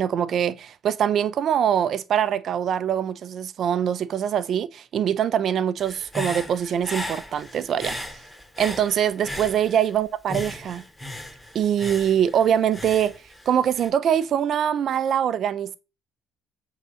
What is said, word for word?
No, como que, pues también como es para recaudar luego muchas veces fondos y cosas así, invitan también a muchos como de posiciones importantes, vaya. Entonces, después de ella iba una pareja y obviamente como que siento que ahí fue una mala organización